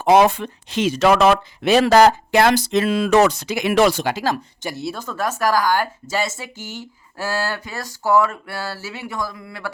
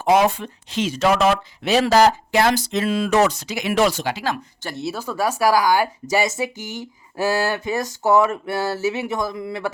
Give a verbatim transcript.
Of his dot dot when the camps endorse, ठीक है, endorse होगा, ठीक ना। चलिए दोस्तों दस कह रहा है जैसे कि फेस कॉर लिविंग जो मैं